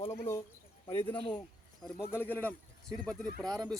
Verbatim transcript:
పొలంలో మరి దినము మరి మొగ్గలకు వెళ్ళడం సీడ్ పత్తిని ప్రారంభిస్తారు.